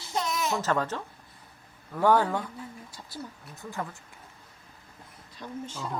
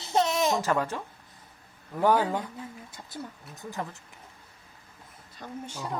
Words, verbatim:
손 잡아줘? 일로 와, 일로 와. 아니, 아니, 아니, 잡지 마. 손 잡아줄게. 잡으면 싫어. 어허.